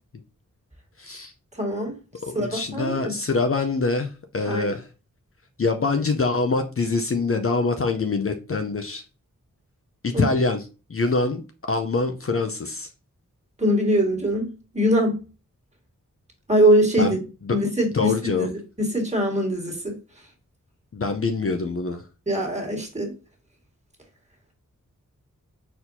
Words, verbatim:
Tamam. Onun Sırada sen dışında mi? sıra bende. Ee, Aynen. yabancı damat dizisinde damat hangi millettendir? Hı. İtalyan, Yunan, Alman, Fransız. Bunu biliyorum canım. Yunan. Ay o Ben şeydi. do- Lise, doğru lise, cevap. dizi- lise çağımın dizisi. Ben bilmiyordum bunu. Ya işte